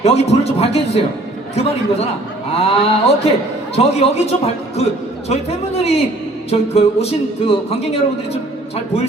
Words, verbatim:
여기 불을 좀 밝게 해주세요. 그 말인 거잖아. 아, 오케이. 저기 여기 좀 밝. 그 저희 팬분들이 저 그 오신 그 관객 여러분들이 좀 잘 보일.